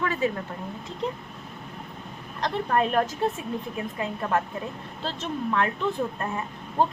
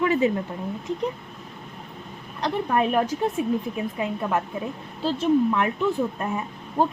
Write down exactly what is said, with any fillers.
थोड़ी देर में पढ़ेंगे, ठीक है। अगर बायोलॉजिकल सिग्निफिकेंस का इनका बात करें तो जो माल्टोज होता है वो